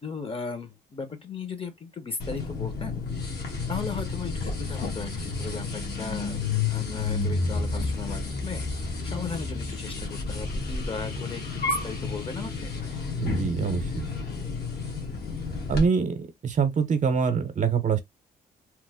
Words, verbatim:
তো আম ব্যাপারটা নিয়ে যদি আপনি একটু বিস্তারিত বলতেন, তাহলে হয়তোবা একটু সুবিধা হতো আরকি। পুরো ব্যাপারটা আপনাকে একটু আলাপ আলোচনার মাধ্যমে সমাধানের জন্য একটু চেষ্টা করতাম। আপনি কি দয়া করে একটু বিস্তারিত বলবেন আমাকে? জি, অবশ্যই। আমি সাম্প্রতিক আমার লেখাপড়া